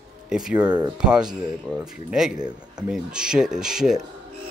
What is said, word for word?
if you're positive or if you're negative. I mean, shit is shit.